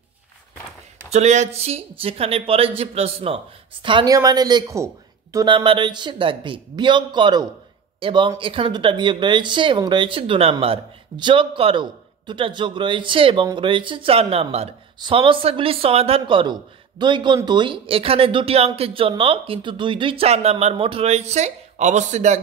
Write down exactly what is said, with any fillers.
চলে যাচ্ছি যেখানে পরের যে প্রশ্ন স্থানীয় মানে লেখো দু নাম্বার রয়েছে দেখবি বিয়োগ করো এবং এখানে দুটো বিয়োগ রয়েছে এবং রয়েছে দু নাম্বার যোগ করো দুটো যোগ রয়েছে এবং রয়েছে চার নাম্বার সমস্যাগুলি সমাধান করো দুই গুণ দুই এখানে দুটি অঙ্কের জন্য কিন্তু দুই দুই চার নাম্বার মোট রয়েছে অবশ্যই দেখ